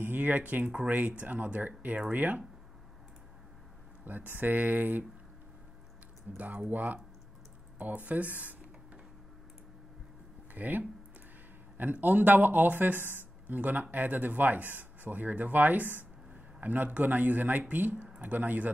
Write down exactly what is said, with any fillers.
Here I can create another area. Let's say Dawa Office. Okay. And on Dawa Office, I'm gonna add a device. So here, device. I'm not gonna use an I P. I'm gonna use a